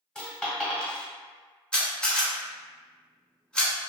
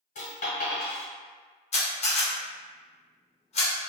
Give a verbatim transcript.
(no speech)